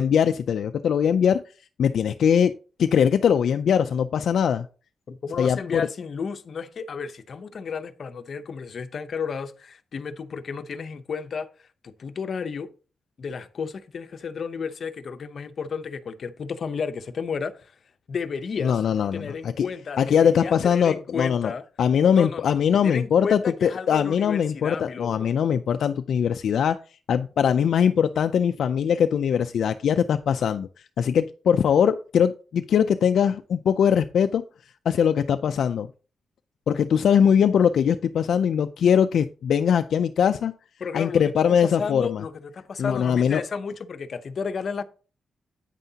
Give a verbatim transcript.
enviar y si te digo que te lo voy a enviar, me tienes que, que creer que te lo voy a enviar, o sea, no pasa nada. ¿Cómo O lo sea, vas a ya enviar por... sin luz? No es que, a ver, si estamos tan grandes para no tener conversaciones tan caloradas, dime tú por qué no tienes en cuenta tu puto horario de las cosas que tienes que hacer de la universidad, que creo que es más importante que cualquier puto familiar que se te muera. No, Deberías no, no, no, tener no. en Aquí, cuenta, aquí ya te estás deberías tener en pasando. No, no, no. cuenta, A mí no me, no, imp- no, a no, mí no me tener en importa tu, cuenta que es te- algo a de la mí no me universidad, importa, mi no, a mí loco. no me importa tu universidad. Al- Para mí es más importante mi familia que tu universidad. Aquí ya te estás pasando. Así que, por favor, quiero, yo quiero que tengas un poco de respeto hacia lo que está pasando. Porque tú sabes muy bien por lo que yo estoy pasando y no quiero que vengas aquí a mi casa Pero a claro, lo que tú increparme estás de esa pasando, lo forma. que tú estás No, pasando no, no, a me mí no. interesa mucho porque que a ti te regalen la